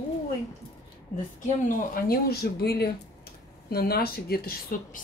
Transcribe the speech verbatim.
Ой, да с кем, но они уже были на наши где-то шестьсот пятьдесят.